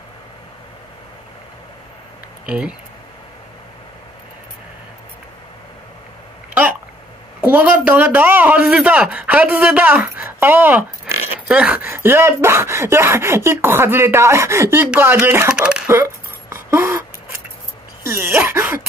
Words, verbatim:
えあ、怖かった、わかった。ああ、外せた外せたああやったいや、一個外れた一個外れたいや